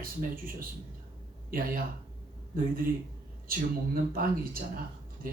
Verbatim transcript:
말씀해 주셨습니다. 야야, 너희들이 지금 먹는 빵이 있잖아. 네?